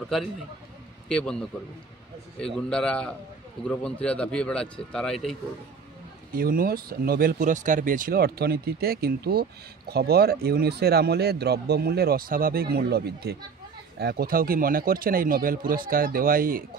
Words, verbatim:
সরকারই নেই, কে বন্ধ করবে? এই গুন্ডারা উগ্রপন্থীরা দাপিয়ে বেড়াচ্ছে, তারা এটাই করবে। ইউনুস নোবেল পুরস্কার পেয়েছিল অর্থনীতিতে, কিন্তু খবর ইউনুসের আমলে দ্রব্যমূল্যের অস্বাভাবিক মূল্যবৃদ্ধি। কোথাও কি মনে করছেন এই নোবেল পুরস্কার দেওয়াই